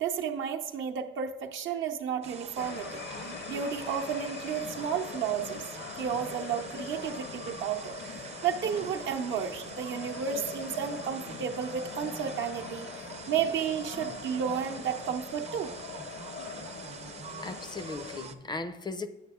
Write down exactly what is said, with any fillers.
This reminds me that perfection is not uniformity. Beauty often includes small flaws. Chaos allows creativity without it. Nothing would emerge. The universe seems uncomfortable with uncertainty. Maybe should learn that comfort too. Absolutely. And physics